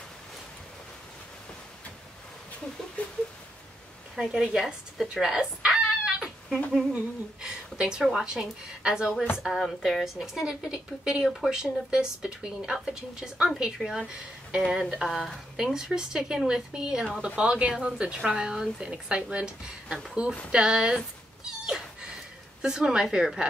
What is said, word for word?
Can I get a yes to the dress? Ah! Well, thanks for watching. As always, um, there's an extended vid video portion of this between outfit changes on Patreon, and uh, thanks for sticking with me and all the ball gowns and try-ons and excitement and poof does. This is one of my favorite patterns.